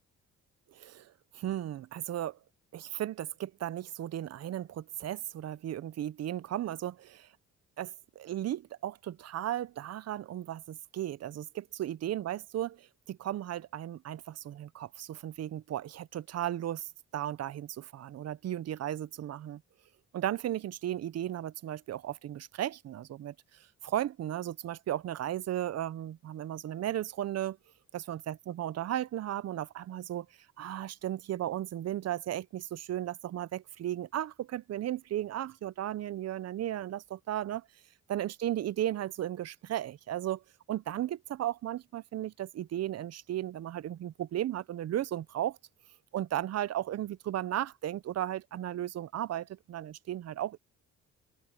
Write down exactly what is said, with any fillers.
Hm, also, ich finde, es gibt da nicht so den einen Prozess oder wie irgendwie Ideen kommen. Also, es liegt auch total daran, um was es geht. Also, es gibt so Ideen, weißt du, die kommen halt einem einfach so in den Kopf, so von wegen: „Boah, ich hätte total Lust, da und da hinzufahren oder die und die Reise zu machen.“ Und dann, finde ich, entstehen Ideen aber zum Beispiel auch oft in Gesprächen, also mit Freunden, ne? Also, zum Beispiel auch 'ne Reise, ähm wir haben immer so 'ne Mädelsrunde, dass wir uns letztens mal unterhalten haben und auf einmal so: „Ah, stimmt, hier bei uns im Winter ist ja echt nicht so schön, lass doch mal wegfliegen. Ach, wo könnten wir denn hinfliegen? Ach, Jordanien hier in der Nähe, dann lass doch da“, ne? Dann entstehen die Ideen halt so im Gespräch. Also und dann gibt's aber auch manchmal, finde ich, dass Ideen entstehen, wenn man halt irgendwie 'n Problem hat und 'ne Lösung braucht und dann halt auch irgendwie drüber nachdenkt oder halt an 'ner Lösung arbeitet und dann entstehen halt auch